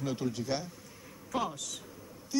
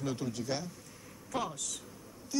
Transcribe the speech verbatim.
Είναι τουρκικά. Πώς?